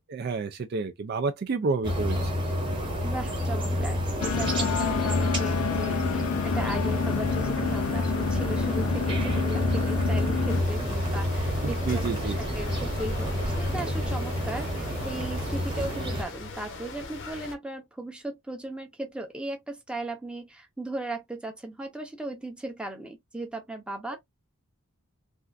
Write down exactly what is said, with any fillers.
হ্যাঁ, সেটাই আরকি। বাবা থেকেই প্রভাবিত হয়েছি। বাহ! চমৎকার। এটা একটা আমাকে যে একটা আইডল সবার চোখে কিন্তু আমরা আসলে ছিল শুরু থেকে ছোটবেলা থেকে স্টাইলিশ ক্ষেত্রে হোক বা জি, ব্যক্তিগত জি, জি। পোশাকের ক্ষেত্রেই হোক। এটা আসলে চমৎকার। এই স্মৃতিটাও কিন্তু দারুণ। তারপরে যে আপনি বললেন আপনার ভবিষ্যৎ প্রজন্মের ক্ষেত্রেও এই একটা স্টাইল আপনি ধরে রাখতে চাচ্ছেন। হয়তোবা সেটা ঐতিহ্যের কারণেই। যেহেতু আপনার বাবা